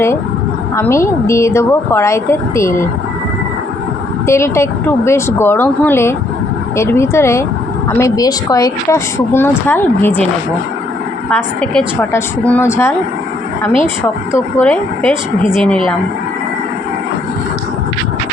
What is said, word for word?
আমি দিয়ে দেবো কড়াইতে তেল। তেলটা একটু বেশ গরম হলে এর ভিতরে আমি বেশ কয়েকটা শুকনো ঝাল ভেজে নেব। পাঁচ থেকে ছটা শুকনো ঝাল আমি শক্ত করে বেশ ভেজে নিলাম।